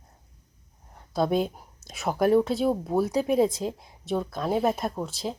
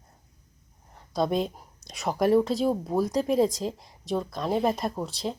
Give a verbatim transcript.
তবে সকালে উঠে যে ও বলতে পেরেছে যে ওর কানে ব্যথা করছে,